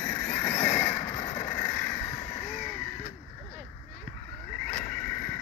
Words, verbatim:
(no speech)